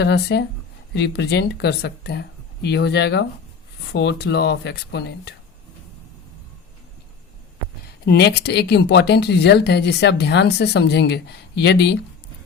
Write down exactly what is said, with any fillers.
तरह से रिप्रेजेंट कर सकते हैं। ये हो जाएगा fourth law of exponent. Next एक इम्पॉर्टेंट रिजल्ट है जिसे आप ध्यान से समझेंगे। यदि